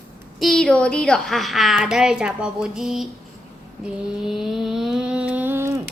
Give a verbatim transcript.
띠로리로 하하 날 잡아보지. 음...